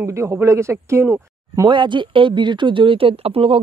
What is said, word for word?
video হ'ব লাগিছে কিয়নো মই আজি এই ভিডিওটোৰ জৰিয়তে আপোনালোকক